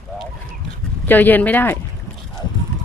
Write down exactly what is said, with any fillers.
เจอเย็นไม่ได้